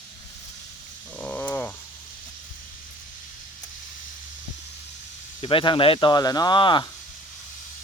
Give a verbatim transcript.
โอ้สิไปทางไหนต่อล่ะเนาะ